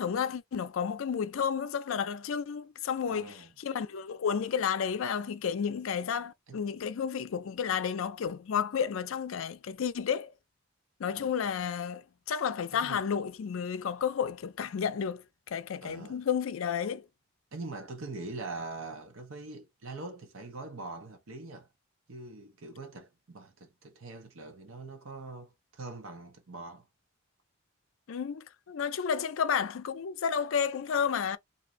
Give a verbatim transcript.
Sống ra thì nó có một cái mùi thơm nó rất là đặc trưng, xong rồi À, khi mà nướng cuốn những cái lá đấy vào thì cái những cái ra những cái hương vị của những cái lá đấy nó kiểu hòa quyện vào trong cái cái thịt đấy. Nói chung à, là chắc là phải ra Hà Nội thì mới có cơ hội kiểu cảm nhận được cái cái cái à. hương vị đấy. Ấy, nhưng mà tôi cứ nghĩ là đối với lá lốt thì phải gói bò mới hợp lý nha, chứ kiểu gói thịt bò, thịt thịt heo, thịt lợn thì nó nó có thơm bằng thịt bò. Ừ, nói chung là trên cơ bản thì cũng rất ok, cũng thơm mà.